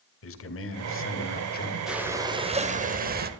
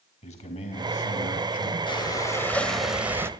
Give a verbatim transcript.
His command center jumped to sixty-nine.